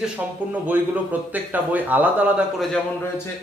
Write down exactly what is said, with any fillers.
যে সম্পূর্ণ বইগুলো প্রত্যেকটা বই আলাদা আলাদা করে যেমন রয়েছে